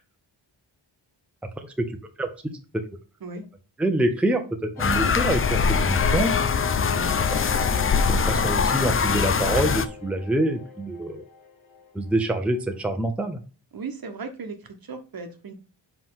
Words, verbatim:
Après, ce que tu peux faire aussi, c'est peut-être le Oui. l'écrire, peut-être même l'écrire avec quelques émotions. C'est une façon aussi d'enfouir la parole, de se soulager et puis de de se décharger de cette charge mentale. Oui, c'est vrai que l'écriture peut être une